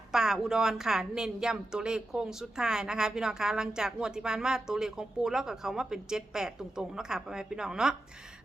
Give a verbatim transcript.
ป่าอุดรค่ะเน้นย้ำตัวเลขโค้งสุดท้ายนะคะพี่น้องคะหลังจากงวดที่ผ่านมาตัวเลขของปูแล้วก็เขามาเป็นเจ็ดแปดตรงๆเนาะค่ะพ่อแม่พี่น้องเนาะ